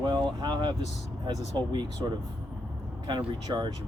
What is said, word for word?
Well, how have this has this whole week sort of kind of recharged